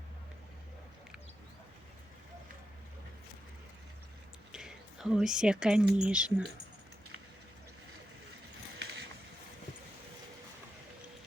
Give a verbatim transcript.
Ось яка ніжна.